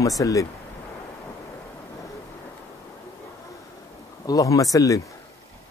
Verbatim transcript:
اللهم سلم اللهم سلم.